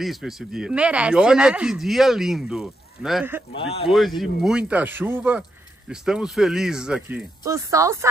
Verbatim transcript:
esse dia. Merece, e olha, né? Que dia lindo, né? Depois de muita chuva, estamos felizes aqui. O sol